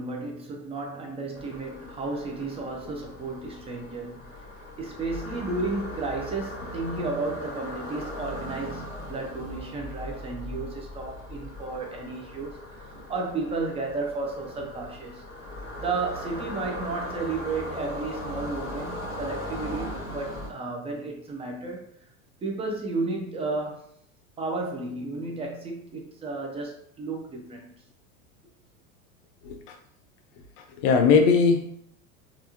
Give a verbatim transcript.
but it should not underestimate how cities also support strangers, especially during crisis. Thinking about the communities organized blood donation drives, N G Os stop in for any issues, or people gather for social causes. The city might not celebrate every small moment collectively, but uh, when it's mattered, people's unit uh, powerfully. Unit exit, it's uh, just look different. Yeah, maybe